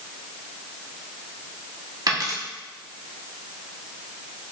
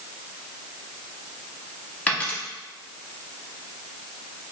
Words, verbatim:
(no speech)